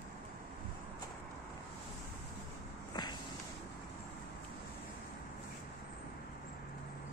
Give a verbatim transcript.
(no speech)